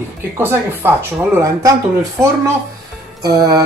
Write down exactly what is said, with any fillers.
Che cos'è che faccio? Allora, intanto nel forno eh,